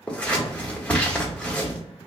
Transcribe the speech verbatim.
(no speech)